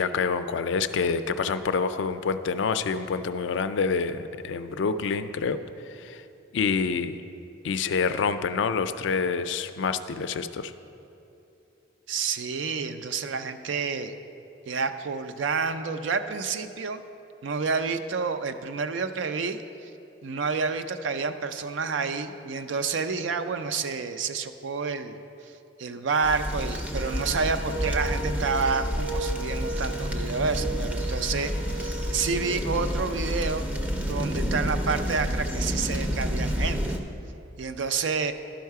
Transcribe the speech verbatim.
Ya caigo en cuál es, que, que pasan por debajo de un puente, ¿no? Así, un puente muy grande de, en Brooklyn, creo. Y, y se rompen, ¿no? Los tres mástiles estos. Sí, entonces la gente queda colgando. Yo al principio no había visto, el primer video que vi, no había visto que habían personas ahí. Y entonces dije, ah, bueno, se, se chocó el, el barco, y- pero no sabía por qué la gente estaba como subiendo tantos videos de eso. Pero entonces sí vi otro video donde está en la parte de atrás que sí se descarga gente. Y entonces